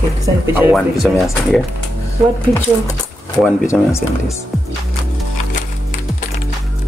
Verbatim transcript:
Send picture. Uh, one picture me I send here. What picture? One picture me I send this.